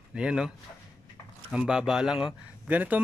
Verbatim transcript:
Ayan, oh. Ang baba lang, oh. Ganito